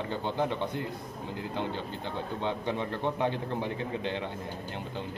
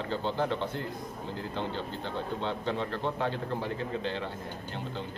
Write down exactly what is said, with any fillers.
Warga kota udah pasti menjadi tanggung jawab kita, Pak. Itu bukan warga kota, kita kembalikan ke daerahnya yang bertanggung jawab.